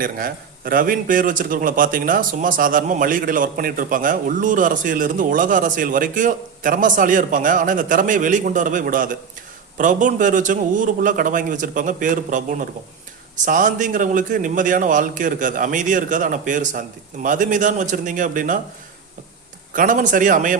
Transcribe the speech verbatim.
ரவின் பேர் வச்சிருக்கிறவங்களை பார்த்தீங்கன்னா சும்மா சாதாரணமாக மளிகை கடையில் ஒர்க் பண்ணிட்டு இருப்பாங்க. உள்ளூர் அரசியலிருந்து உலக அரசியல் வரைக்கும் திறமசாலியாக இருப்பாங்க. ஆனால் இந்த திறமையை வெளிக்கொண்டு வரவே விடாது. பிரபுன்னு பேர் வச்சவங்க ஊருக்குள்ளே கடன் வாங்கி வச்சுருப்பாங்க, பேர் பிரபுன்னு இருக்கும். சாந்திங்கிறவங்களுக்கு நிம்மதியான வாழ்க்கையே இருக்காது, அமைதியாக இருக்காது, ஆனால் பேர் சாந்தி. மதுமிதான்னு வச்சுருந்தீங்க அப்படின்னா கணவன் சரியாக அமைய